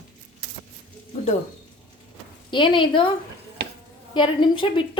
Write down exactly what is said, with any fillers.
ಗುಡ್ಡು ಏನೇ ಇದು ಎರಡು ನಿಮಿಷ ಬಿಟ್ಟು